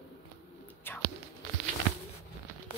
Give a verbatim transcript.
Ciao.